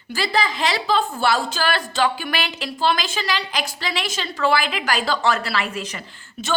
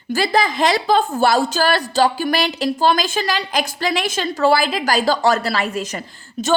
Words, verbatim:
with the help of vouchers, document, information and explanation provided by the organization.